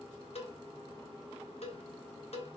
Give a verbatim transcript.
(no speech)